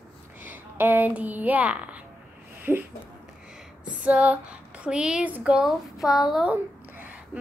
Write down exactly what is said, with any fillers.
And yeah. So please go follow